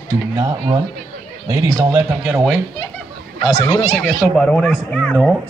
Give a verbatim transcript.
Do not run. Ladies, don't let them get away. Asegúrense que estos varones no